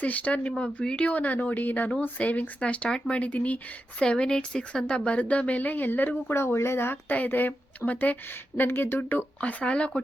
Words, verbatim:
sister ನಿಮ್ಮ ವಿಡಿಯೋನ ನೋಡಿ ನಾನು ಸೇವಿಂಗ್ಸ್ನ ಸ್ಟಾರ್ಟ್ ಮಾಡಿದ್ದೀನಿ, ಸೆವೆನ್ ಏಯ್ಟ್ ಸಿಕ್ಸ್ ಅಂತ ಬರೆದ ಮೇಲೆ ಎಲ್ಲರಿಗೂ ಕೂಡ ಒಳ್ಳೆಯದಾಗ್ತಾ ಇದೆ, ಮತ್ತು ನನಗೆ ದುಡ್ಡು ಸಾಲ ಕೊಟ್ಟು